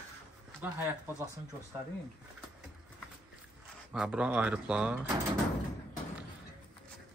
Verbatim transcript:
Buradan həyat bacasını göstərin. Hə, buranı ayırıblar.